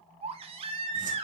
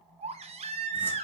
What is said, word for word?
(no speech)